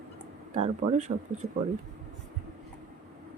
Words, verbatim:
তারপরে সব কিছু করি।